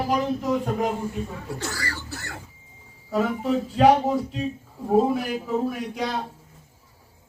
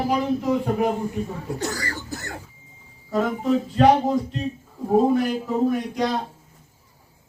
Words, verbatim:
म्हणून तो सगळ्या गोष्टी करतो, कारण तो ज्या गोष्टी होऊ नये करू नये त्या